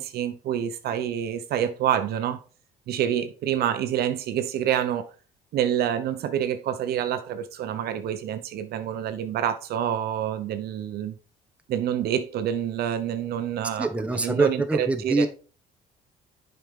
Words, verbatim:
Sì, in cui stai stai a tuo agio, no, dicevi prima i silenzi che si creano nel non sapere che cosa dire all'altra persona, magari quei silenzi che vengono dall'imbarazzo del del non detto, del nel non Sì, del non nel non saper proprio che di interagire.